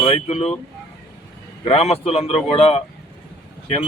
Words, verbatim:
రైతులు గ్రామస్తులందరూ కూడా కేంద్ర